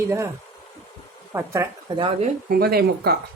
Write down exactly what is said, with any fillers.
இதா பத்தரை, அதாவது ஒன்பதே முக்கால்.